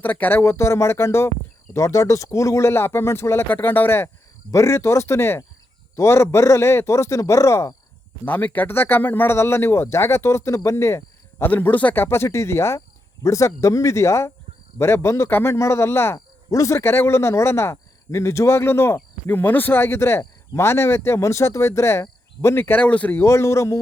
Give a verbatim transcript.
ಹತ್ರ ಕೆರೆಗೆ ಓದ್ತವ್ರೆ ಮಾಡ್ಕೊಂಡು ದೊಡ್ಡ ದೊಡ್ಡ ಸ್ಕೂಲ್ಗಳೆಲ್ಲ ಅಪಾರ್ಟ್ಮೆಂಟ್ಸ್ಗಳೆಲ್ಲ ಕಟ್ಕೊಂಡವ್ರೆ. ಬರ್ರಿ ತೋರಿಸ್ತೀನಿ, ತೋರ್ ಬರ್ರಲೇ ತೋರಿಸ್ತೀನಿ ಬರ್ರೋ. ನಮಗೆ ಕೆಟ್ಟದಾಗ ಕಾಮೆಂಟ್ ಮಾಡೋದಲ್ಲ, ನೀವು ಜಾಗ ತೋರಿಸ್ತೀನಿ ಬನ್ನಿ. ಅದನ್ನು ಬಿಡಿಸೋ ಕೆಪಾಸಿಟಿ ಇದೆಯಾ, ಬಿಡ್ಸೋಕ್ಕೆ ದಮ್ಮಿದೆಯಾ? ಬರೀ ಬಂದು ಕಾಮೆಂಟ್ ಮಾಡೋದಲ್ಲ. ಉಳಿಸ್ರಿ ಕೆರೆಗಳನ್ನ ನೋಡೋಣ. ನೀವು ನಿಜವಾಗ್ಲೂ ನೀವು ಮನುಷ್ಯರಾಗಿದ್ದರೆ, ಮಾನವೀಯತೆ ಮನುಷ್ಯತ್ವ ಇದ್ದರೆ ಬನ್ನಿ ಕೆರೆ ಉಳಿಸ್ರಿ. ಏಳ್ನೂರ ಮೂವತ್ತು